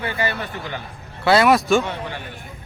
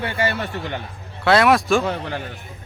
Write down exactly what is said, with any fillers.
कायम असतो गुलाला कायम असतो